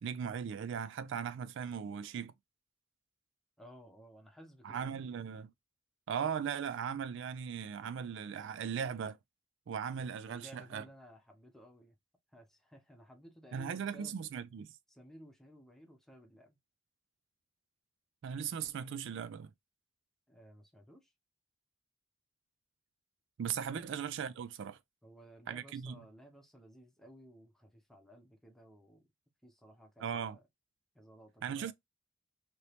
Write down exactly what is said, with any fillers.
نجمه عالي عالي عن حتى عن احمد فهمي وشيكو. اه اه، انا حاسس بكده عمل برضه. اه لا لا، عمل يعني عمل اللعبة، وعمل اشغال اللعبة ده اللي شقة. انا حبيته قوي. انا حبيته انا تقريبا عايز اقول لك لسه بسبب ما سمعتوش. سمير وشهير وبهير وبسبب اللعبة. انا لسه ما سمعتوش اللعبة ده. آه ما سمعتوش. بس حبيت اشغال شقة قوي بصراحة. هو حاجة اللعبة كده. اصلا اللعبة اصلا لذيذ قوي وخفيف على القلب كده، وفي الصراحة اه كذا كذا لقطة انا كده. شفت